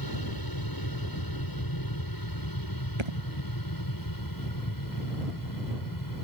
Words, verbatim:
(no speech)